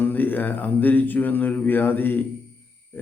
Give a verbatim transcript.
അന്തരിച്ചു എന്നൊരു വ്യാധി